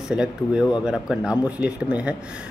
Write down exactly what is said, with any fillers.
select हुए हो, अगर आपका नाम उस लिस्ट में है